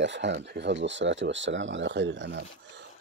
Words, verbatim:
أفهام في فضل الصلاة والسلام على خير الأنام.